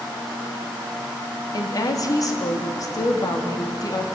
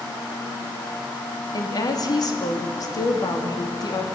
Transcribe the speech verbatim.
And as he spoke, still bowing, the